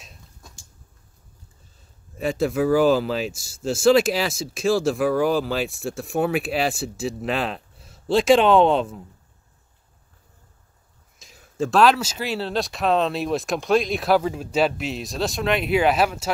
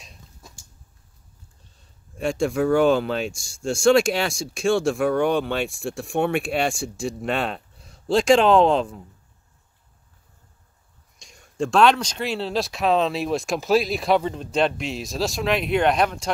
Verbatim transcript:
at the varroa mites. The acetic acid killed the varroa mites that the formic acid did not. Look at all of them. The bottom screen in this colony was completely covered with dead bees. So this one right here, I haven't touched